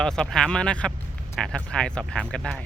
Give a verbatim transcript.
สอบถามมานะครับทักทายสอบถามกันได้